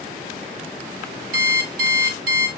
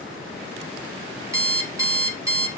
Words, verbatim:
(no speech)